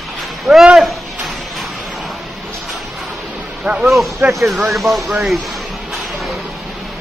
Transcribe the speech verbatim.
Good. That little stick is right about grade.